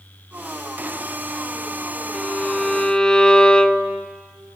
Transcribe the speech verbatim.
(no speech)